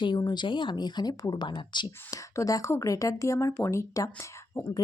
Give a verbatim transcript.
সেই অনুযায়ী আমি এখানে পুর বানাচ্ছি। তো দেখো গ্রেটার দিয়ে আমার পনিরটা